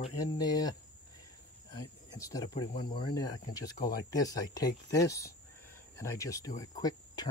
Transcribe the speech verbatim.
in there. I, instead of putting one more in there, I can just go like this. I take this and I just do a quick turn.